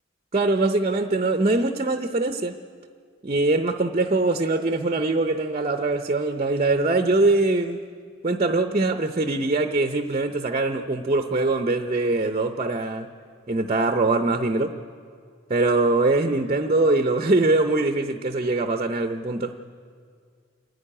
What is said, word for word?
Claro, básicamente no, no hay mucha más diferencia. Y es más complejo si no tienes un amigo que tenga la otra versión. Y la, y la verdad, yo de cuenta propia preferiría que simplemente sacaran un puro juego en vez de dos para intentar robar más dinero. Pero es Nintendo y lo y veo muy difícil que eso llegue a pasar en algún punto.